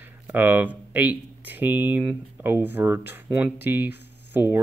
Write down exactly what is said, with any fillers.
of eighteen over twenty-four